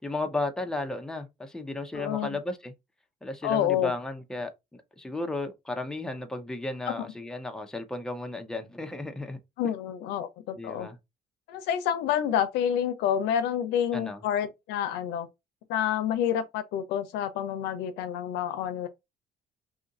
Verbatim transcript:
Yung mga bata lalo na, kasi hindi naman sila Mm. makalabas, eh, wala silang Oo. libangan kaya na siguro karamihan napagbigyan na, "O sige anak, oh, cellphone ka muna diyan." Mm, oo 'Di totoo. ba? Pero sa isang banda feeling ko meron ding Ano? part na ano, na mahirap matuto sa pamamagitan ng mga online.